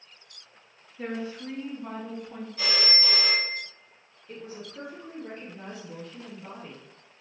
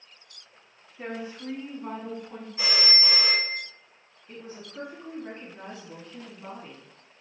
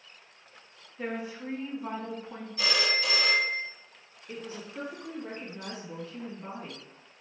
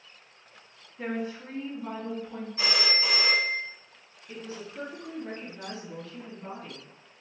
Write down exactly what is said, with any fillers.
There are three vital points. It was a perfectly recognizable human body,